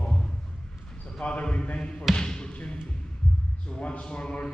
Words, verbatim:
So, Father, we thank you for this opportunity. So once more, Lord